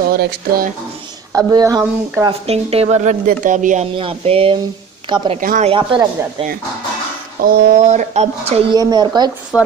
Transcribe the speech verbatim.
और एक्स्ट्रा है। अब हम क्राफ्टिंग टेबल रख देते हैं। अभी हम यहाँ पे कहाँ पर रखें, हाँ यहाँ पे रख जाते हैं। और अब चाहिए मेरे को एक